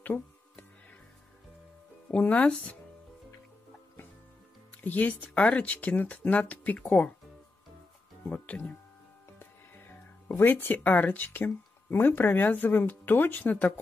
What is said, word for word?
карту у нас есть арочки над, над пико. Вот они. В эти арочки мы провязываем точно такой